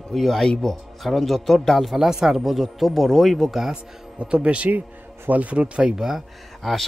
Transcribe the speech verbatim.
আইব কারণ যত ডালপালা ছাড়ব যত বড় হইব গাছ অত বেশি ফল ফ্রুট পাইবা। আর